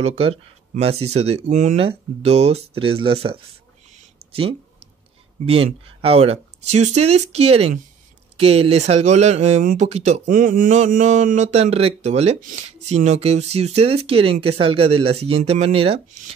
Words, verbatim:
colocar macizo de una, dos, tres lazadas, ¿sí? Bien, ahora, si ustedes quieren que les salga eh, un poquito, un, no, no, no tan recto, ¿vale? Sino que si ustedes quieren que salga de la siguiente manera,